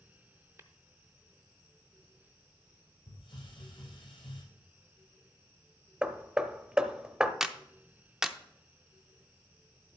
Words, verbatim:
(no speech)